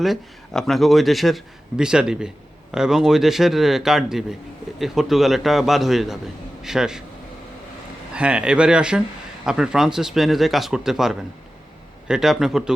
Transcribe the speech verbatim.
হলে আপনাকে ওই দেশের ভিসা দিবে এবং ওই দেশের কার্ড দিবে, পর্তুগালেরটা বাদ হয়ে যাবে, শেষ। হ্যাঁ, এবারে আসেন, আপনি ফ্রান্স স্পেনে যেয়ে কাজ করতে পারবেন, এটা আপনি পর্তুগাল